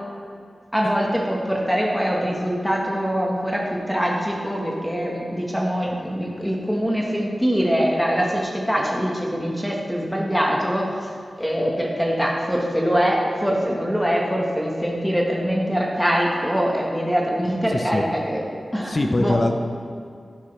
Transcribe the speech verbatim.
a volte può portare poi a un risultato ancora più tragico, perché diciamo il, il comune sentire, la, la società ci dice che l'incesto è sbagliato, eh, per carità forse lo è, forse non lo è, forse il sentire talmente arcaico è un'idea talmente sì, arcaica sì. che... Sì, poi boh. tra